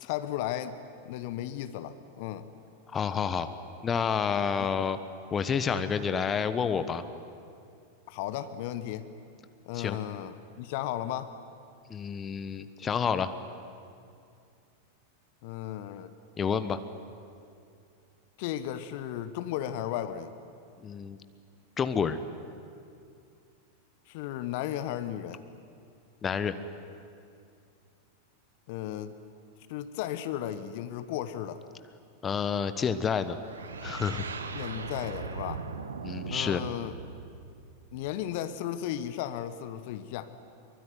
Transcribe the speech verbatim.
猜不出来那就没意思了。嗯，好，好，好，那我先想一个，你来问我吧。好的，没问题。行，嗯，你想好了吗？嗯，想好了，嗯，你问吧。这个是中国人还是外国人？嗯，中国人，是男人还是女人？男人，嗯，是在世的，已经是过世的，呃，健在的，现在的是吧？嗯，是，嗯，年龄在四十岁以上还是四十岁以下？